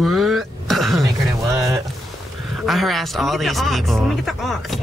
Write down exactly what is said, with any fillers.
What? Maker did what? I harassed all these people. Let me get the ox.